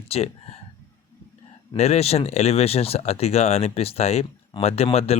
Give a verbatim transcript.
Pitch narration elevations అతిగా అనిపిస్తాయి. మధ్య మధ్యలో